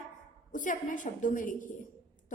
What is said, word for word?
उसे अपने शब्दों में लिखिए।